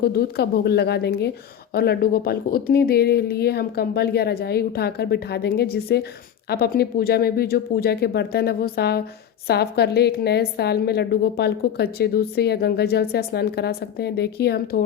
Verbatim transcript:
को दूध का भोग लगा देंगे और लड्डू गोपाल को उतनी देर के लिए हम कंबल या रजाई उठाकर बिठा देंगे जिससे आप अपनी पूजा में भी जो पूजा के बर्तन है वो साफ साफ कर ले। एक नए साल में लड्डू गोपाल को कच्चे दूध से या गंगा जल से स्नान करा सकते हैं। देखिए हम थोड़ा